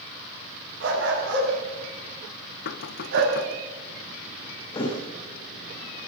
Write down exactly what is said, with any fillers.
(no speech)